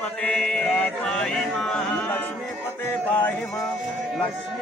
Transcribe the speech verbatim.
पते पाहि मां लक्ष्मी पते पाहि मां लक्ष्मी